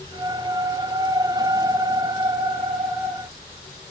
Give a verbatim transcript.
(no speech)